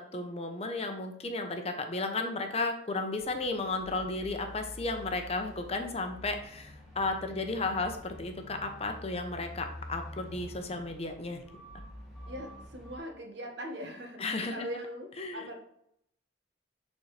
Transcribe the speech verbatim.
Satu momen yang mungkin yang tadi Kakak bilang kan mereka kurang bisa nih mengontrol diri, apa sih yang mereka lakukan sampai uh, terjadi hal-hal seperti itu Kak? Apa tuh yang mereka upload di sosial medianya gitu? Ya semua kegiatan ya. Kalau yang apa